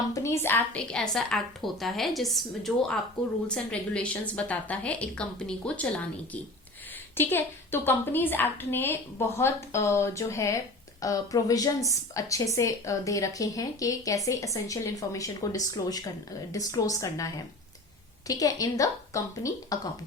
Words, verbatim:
Companies act एक ऐसा act होता है जिस जो आपको रूल्स एंड रेगुलेशंस बताता है एक कंपनी को चलाने की, ठीक है। तो कंपनीज एक्ट ने बहुत जो है प्रोविजंस अच्छे से दे रखे हैं कि कैसे एसेंशियल इंफॉर्मेशन को डिस्क्लोज करना डिस्क्लोज करना है, ठीक है, इन द कंपनी अकाउंट।